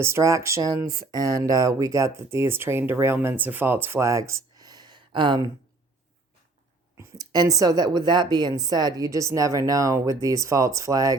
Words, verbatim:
distractions, and uh, we got that these train derailments are false flags. Um, and so that with that being said, you just never know with these false flags.